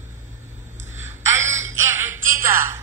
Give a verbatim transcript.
الاعتداء